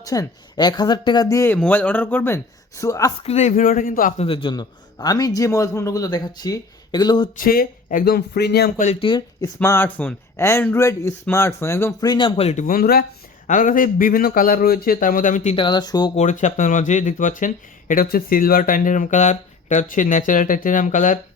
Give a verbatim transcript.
আছেন এক হাজার টাকা দিয়ে মোবাইল অর্ডার করবেন, সো আজকের এই ভিডিওটা কিন্তু আপনাদের জন্য। আমি যে মোবাইল ফোনগুলো দেখাচ্ছি এগুলো হচ্ছে একদম প্রিমিয়াম কোয়ালিটির স্মার্টফোন, অ্যান্ড্রয়েড স্মার্টফোন, একদম প্রিমিয়াম কোয়ালিটি। বন্ধুরা আমার কাছে বিভিন্ন কালার রয়েছে, তার মধ্যে আমি তিনটা কালার শো করেছি আপনার মাঝে, দেখতে পাচ্ছেন। এটা হচ্ছে সিলভার টাইটানিয়াম কালার, এটা হচ্ছে ন্যাচারাল টাইটানিয়াম কালার,